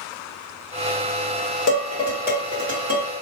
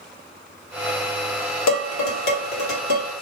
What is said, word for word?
(no speech)